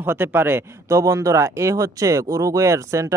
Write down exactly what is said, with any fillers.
হতে পারে। তো বন্ধুরা, এই হচ্ছে উরুগুয়ের সেন্ট্রাল